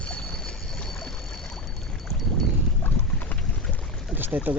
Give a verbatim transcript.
Just nito